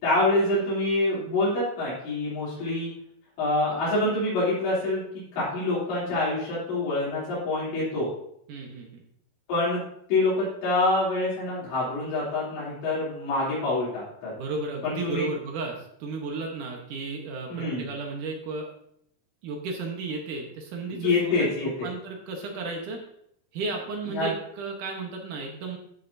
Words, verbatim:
त्यावेळेस जर तुम्ही बोलतात ना, की मोस्टली अ, असं पण तुम्ही बघितलं असेल, की काही लोकांच्या आयुष्यात तो वळणाचा पॉइंट येतो. हं, हं, हं. पण ते लोकं त्यावेळेस आहे ना घाबरून जातात, नाहीतर मागे पाऊल टाकतात. बरोबर, पण अगदी तुम्ही बरोबर. बघा, तुम्ही बोललात ना, की अ, हं. प्रत्येकाला म्हणजे एक अ, योग्य संधी येते. त्या संधीचं सोन्यात येतेच, येते. रूपांतर कसं करायचं, हे आपण म्हणजे ह्या एक अ, काय म्हणतात ना, एकदम